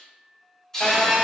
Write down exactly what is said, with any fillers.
(no speech)